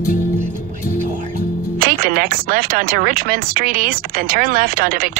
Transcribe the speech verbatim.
Take the next left onto Richmond Street East, then turn left onto Victoria.